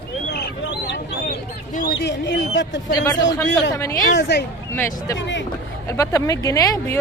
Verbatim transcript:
دي ودي نقل البطه الفرنسيه دي برضه ب خمسة وثمانين. اه زي ماشي. البطه ب مية جنيه.